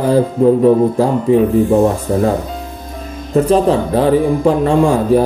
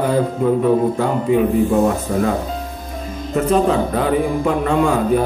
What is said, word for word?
A F dua ribu dua puluh tampil di bawah standar. Tercatat dari empat nama di